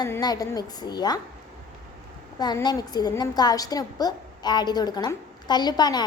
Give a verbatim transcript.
നന്നായിട്ടൊന്ന് മിക്സ് ചെയ്യുക. നന്നായി മിക്സ് ചെയ്തിട്ട് നമുക്ക് ആവശ്യത്തിന് ഉപ്പ് ആഡ് ചെയ്ത് കൊടുക്കണം. കല്ലുപ്പാണ്